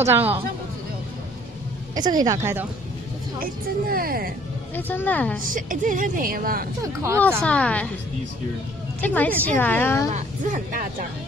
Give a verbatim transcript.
六张哦，好像不止六张。哎，这可以打开的。哎，真的哎，哎真的哎，是哎，这也太便宜了吧，这很夸张。哇塞，哎买起来啊，只是很大张。